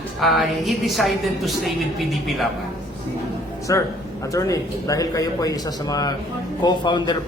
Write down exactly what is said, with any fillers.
Uh, he decided to stay with P D P Laban. Sir, Attorney, dahil kayo po ay isa sa mga co-founder